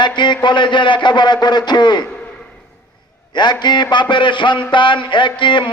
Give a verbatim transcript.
একই কলেজে লেখাপড়া করেছি, একই বাপের সন্তান, একই